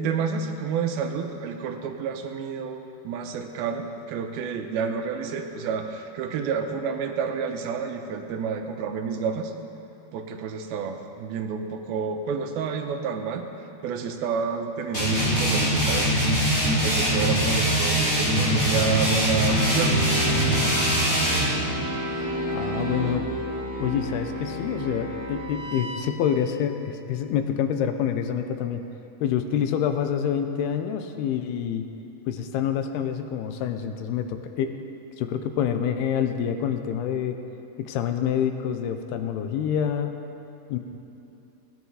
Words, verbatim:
Temas así como de salud, el corto plazo mío más cercano, creo que ya lo realicé, o sea, creo que ya fue una meta realizada y fue el tema de comprarme mis gafas, porque pues estaba viendo un poco, pues no estaba viendo tan mal, pero sí estaba teniendo muchos dolores de cabeza. Entonces, era como que ya la visión. Ah, bueno. Oye, ¿sabes qué? Sí, o sea, e- e- e- se podría hacer. Es- es- me toca empezar a poner esa meta también. Pues yo utilizo gafas hace veinte años y pues esta no las cambié hace como dos años, entonces me toca, eh, yo creo que ponerme al día con el tema de exámenes médicos, de oftalmología.